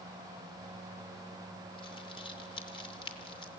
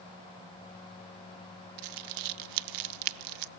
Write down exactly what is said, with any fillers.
(no speech)